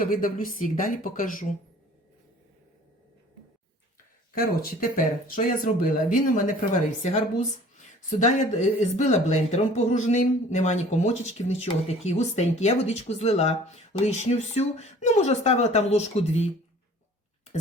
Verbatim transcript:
Видавлю сік, далі покажу. Коротше, тепер, що я зробила? Він у мене проварився, гарбуз. Сюди я збила блендером погружним, нема ні комочечків, нічого, такий густенький. Я водичку злила, лишню всю, ну, може, оставила там ложку дві.